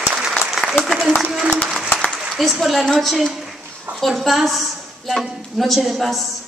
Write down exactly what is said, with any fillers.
Esta canción es por la noche, por paz, la noche de paz.